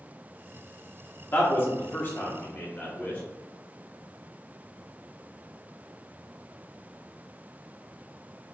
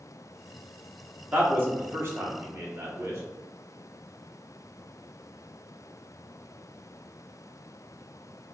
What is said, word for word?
That wasn't the first time he made that wish.